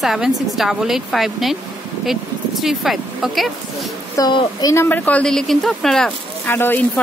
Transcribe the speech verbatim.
Seven six double eight five nine eight three five. Okay, तो এই নাম্বারে call দিলে কিন্তু আপনারা আরো ইনফরমেশন